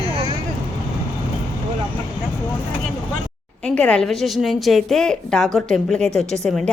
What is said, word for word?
ఇంకా railway station నుంచి అయితే డాగోర్ టెంపుల్కి అయితే వచ్చేసామండి.